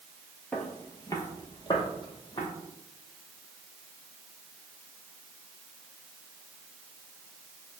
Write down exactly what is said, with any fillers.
(no speech)